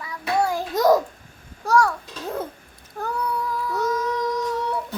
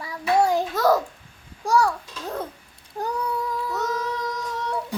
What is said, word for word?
Baboy. Woo! Woo! Woo!